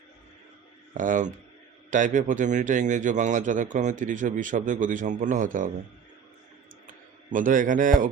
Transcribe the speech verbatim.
টাইপে প্রতি মিনিটে ইংরেজি ও বাংলা যথাক্রমে তিরিশ ও বিশ শব্দের গতি সম্পন্ন হতে হবে। বন্ধুরা, এখানে